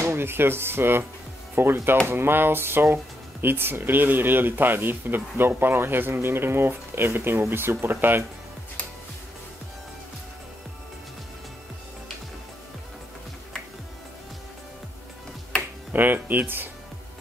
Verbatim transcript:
It has uh, forty thousand miles, so it's really really tight. If the door panel hasn't been removed, everything will be super tight. And it's